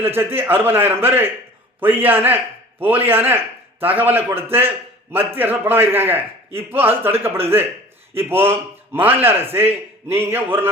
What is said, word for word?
லட்சத்தி அறுபதாயிரம் பேர் பொய்யான போலியான தகவலை கொடுத்து மத்திய அரசு பணம் வாங்கியிருக்காங்க. இப்போ அது தடுக்கப்படுது. இப்போ மாநில அரசு நீங்க ஒரு